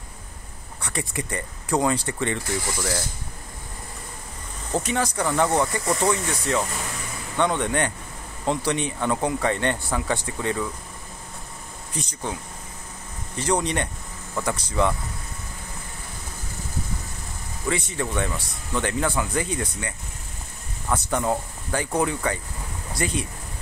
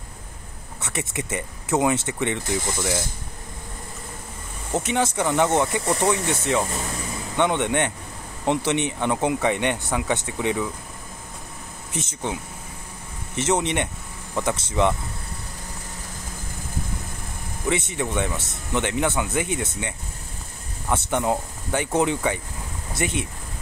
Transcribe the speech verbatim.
駆けつけて共演してくれるということで、沖縄市から名護は結構遠いんですよ。なのでね、本当にあの今回ね参加してくれるフィッシュ君、非常にね私は嬉しいでございますので、皆さんぜひですね、明日の大交流会ぜひ